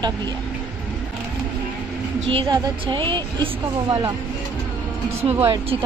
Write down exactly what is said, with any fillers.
भी है, ये ज़्यादा अच्छा है। ये इसका वो वाला जिसमें वो चिता